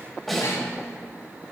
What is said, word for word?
(no speech)